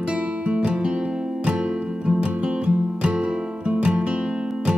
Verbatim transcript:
(no speech)